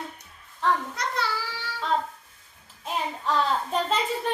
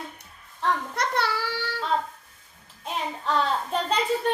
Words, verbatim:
um, and uh, the event has been